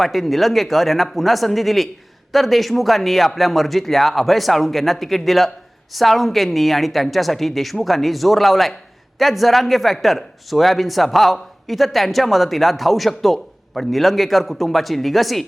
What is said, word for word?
पाटील निलंगेकर यांना पुन्हा संधी दिली तर देशमुखांनी आपल्या मर्जीतल्या अभय साळुंखेंना तिकीट दिलं। साळुंखेंनी आणि त्यांच्यासाठी देशमुखांनी जोर लावलाय। त्यात जरांगे फॅक्टर, सोयाबीनचा भाव इथं त्यांच्या मदतीला धावू शकतो। पण निलंगेकर कुटुंबाची लिगसी